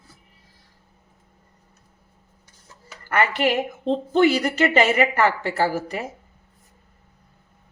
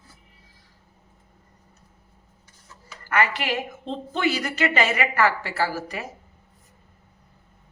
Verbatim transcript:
ಹಾಗೆ ಉಪ್ಪು ಇದಕ್ಕೆ ಡೈರೆಕ್ಟ್ ಹಾಕಬೇಕಾಗುತ್ತೆ.